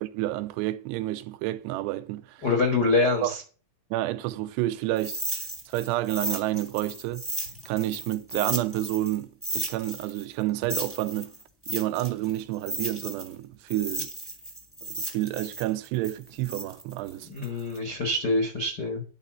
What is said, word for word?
Beispiel an Projekten, irgendwelchen Projekten arbeiten. Oder wenn du lernst. Ja, etwas, wofür ich vielleicht zwei Tage lang alleine bräuchte, kann ich mit der anderen Person, ich kann, also ich kann den Zeitaufwand mit jemand anderem nicht nur halbieren, sondern viel, viel, also ich kann es viel effektiver machen, alles. Ich verstehe, ich verstehe.